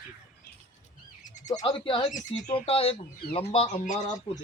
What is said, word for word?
तो अब क्या है कि सीटों का एक लंबा अंबार आपको